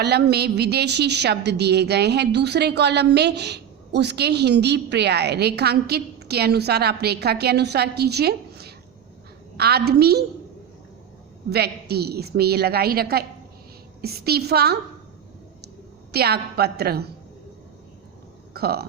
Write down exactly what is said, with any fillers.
Column में विदेशी शब्द दिए गए हैं, दूसरे कॉलम में उसके हिंदी पर्याय रेखांकित के अनुसार आप रेखा के अनुसार कीजिए। आदमी, व्यक्ति, इसमें ये लगा ही रखा। इस्तीफा, त्यागपत्र, ख।